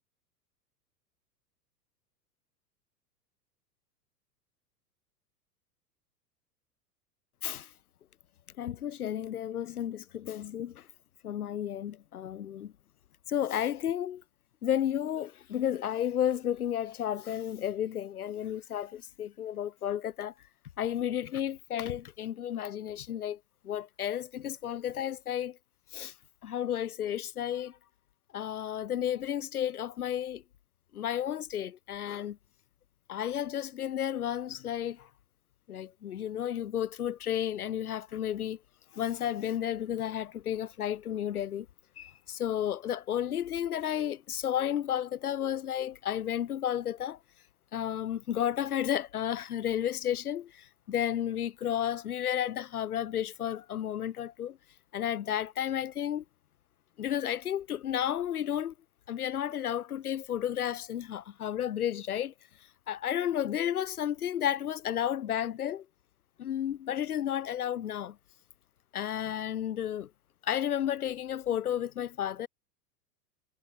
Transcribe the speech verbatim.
Thanks for sharing. There was some discrepancy from my end. Um, so I think when you, because I was looking at Jharkhand, everything, and when you started speaking about Kolkata, I immediately felt into imagination like what else, because Kolkata is like, how do I say, it's like uh, the neighboring state of my my own state, and I have just been there once, like like you know you go through a train and you have to maybe, once I've been there because I had to take a flight to New Delhi. So the only thing that I saw in Kolkata was like I went to Kolkata, um, got off at the uh, railway station, then we crossed, we were at the Howrah bridge for a moment or two, and at that time I think, because I think to, now we don't, we are not allowed to take photographs in ha- Howrah Bridge, right? I, I don't know. There was something that was allowed back then, mm, but it is not allowed now. And uh, I remember taking a photo with my father.